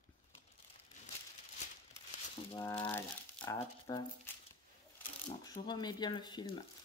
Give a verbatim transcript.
Voilà, hop. Donc je remets bien le film